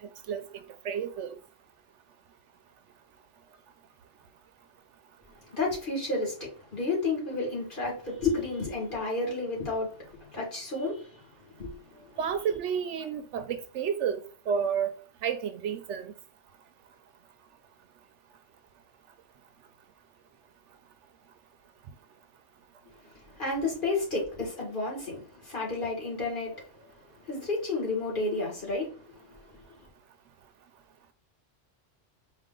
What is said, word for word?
Speechless it phrases. That's futuristic. Do you think we will interact with screens entirely without touch soon? Possibly in public spaces for hygiene reasons. And the space tech is advancing. Satellite internet is reaching remote areas, right?